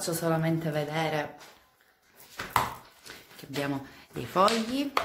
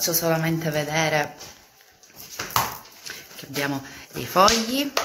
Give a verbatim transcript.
Posso solamente vedere che abbiamo dei fogli